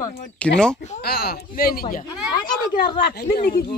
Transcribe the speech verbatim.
Kino? Ah, manager.